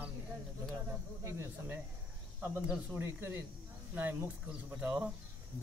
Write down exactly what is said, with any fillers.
झगड़ा एक समय आ बंधन सूड़ी कर ना मुक्त कर बताओ।